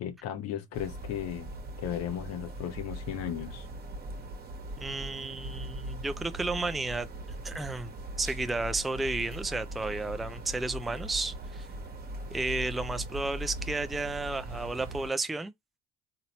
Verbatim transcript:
¿Qué cambios crees que, que veremos en los próximos cien años? Mm, yo creo que la humanidad seguirá sobreviviendo, o sea, todavía habrán seres humanos. Eh, lo más probable es que haya bajado la población